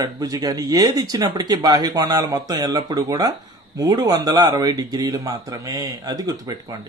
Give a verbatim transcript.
షడ్భుజి కానీ ఏది ఇచ్చినప్పటికీ బాహ్య కోణాలు మొత్తం ఎల్లప్పుడూ కూడా మూడు వందల అరవై డిగ్రీలు మాత్రమే. అది గుర్తుపెట్టుకోండి.